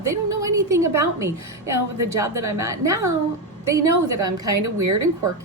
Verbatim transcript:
They don't know anything about me. You know, the job that I'm at now, they know that I'm kind of weird and quirky.